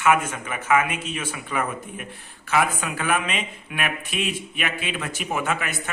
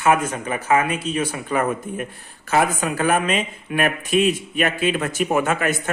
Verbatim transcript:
खाद्य श्रृंखला, खाने की जो श्रृंखला होती है, खाद्य श्रृंखला में नेप्थीज या कीट भक्षी पौधा का स्तर